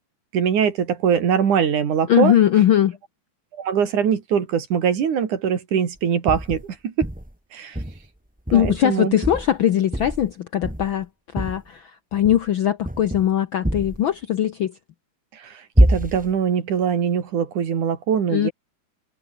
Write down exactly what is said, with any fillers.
Для меня это такое нормальное молоко. Мгм, мгм. Я его могла сравнить только с магазинным, который, в принципе, не пахнет. Ну, щас вот Поэтому ты сможешь определить разницу, вот когда по по понюхаешь запах козьего молока, ты можешь различить? Я так давно не пила, не нюхала козье молоко, но М. я